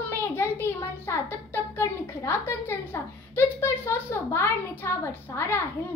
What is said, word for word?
में जलती मनसा तप तप कर निखरा कंचन सा, तुझ पर सौ सौ बार निछावर सारा हिंद।